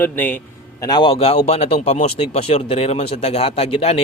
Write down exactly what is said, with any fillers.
ni tanawa og uban atong pamostig pa sure diri man sa tagahatag gyud ani